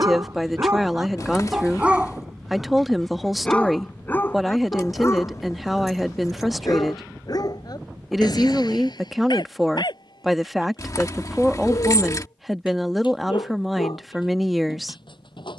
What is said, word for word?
detective by the trial I had gone through. I told him the whole story, what I had intended and how I had been frustrated. It is easily accounted for by the fact that the poor old woman had been a little out of her mind for many years.